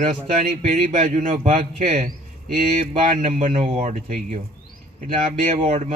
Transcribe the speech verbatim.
રસ્તાની પેલી બાજુનો ભાગ છે એ બાર નંબરનો વોર્ડ થઈ ગયો. એટલે આ બે વોર્ડમાં